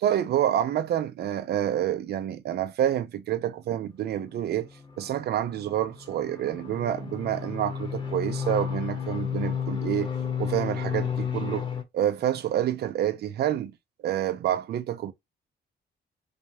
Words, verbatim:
طيب هو عامة آه، آه، آه، يعني أنا فاهم فكرتك وفاهم الدنيا بتقول إيه. بس أنا كان عندي صغير صغير، يعني بما بما إن عقليتك كويسة وبما إنك فاهم الدنيا بتقول إيه وفاهم الحاجات دي كله، آه، فسؤالي كالآتي: هل آه، بعقليتك